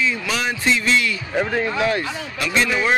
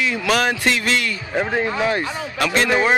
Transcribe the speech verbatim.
Mun T V. Everything's nice. I'm getting to work.